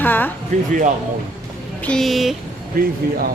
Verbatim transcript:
คะ พี วี อาร์ P P V R